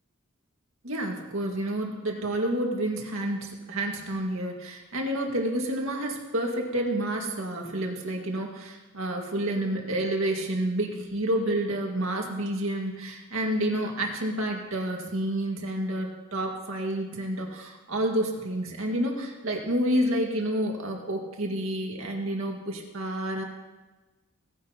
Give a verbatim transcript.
Yeah, of course. You know, the Tollywood wins hands hands down here, and you know, Telugu cinema has perfected mass uh, films like you know, uh, full ele- elevation, big hero build-up, mass B G M, and you know, action-packed uh, scenes and uh, top fights and uh, all those things. And you know, like movies like you know, uh, Pokiri and you know, Pushpa,